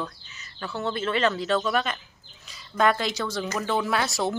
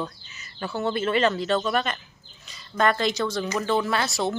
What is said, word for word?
Nó không có bị lỗi lầm gì đâu các bác ạ. Ba cây trâu rừng Buôn Đôn mã số